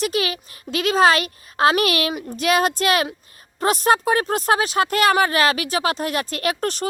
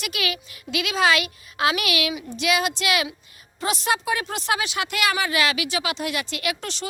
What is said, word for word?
হচ্ছে কি দিদি ভাই, আমি যে হচ্ছে প্রস্রাব করে প্রস্রাবের সাথে আমার বীর্যপাত হয়ে যাচ্ছে, একটু